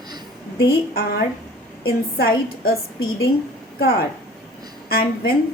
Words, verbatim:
They are inside a speeding car, and when